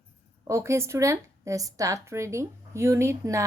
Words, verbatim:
Okay student, let's start reading. Unit nine.